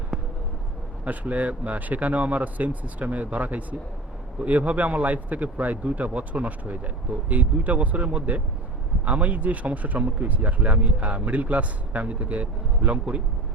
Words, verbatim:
আসলে সেখানেও আমার সেম সিস্টেমে ধরা খাইছি। তো এভাবে আমার লাইফ থেকে প্রায় দুইটা বছর নষ্ট হয়ে যায়। তো এই দুইটা বছরের মধ্যে আমি যে সমস্যার সম্মুখীন হয়েছি, আসলে আমি মিডল ক্লাস ফ্যামিলি থেকে বিলং করি।